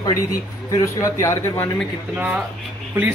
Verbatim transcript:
पड़ी थी, फिर उसके बाद तैयार करवाने में कितना पुलिस